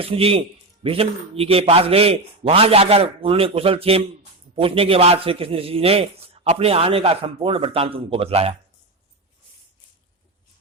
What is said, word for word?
कृष्ण जी भीष्म जी के पास गए। वहां जाकर उन्होंने कुशल क्षेम पूछने के बाद श्री कृष्ण जी ने अपने आने का संपूर्ण वृत्तांत उनको बतलाया।